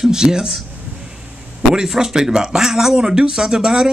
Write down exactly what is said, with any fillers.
Yes. What are you frustrated about? Man, I want to do something, but I don't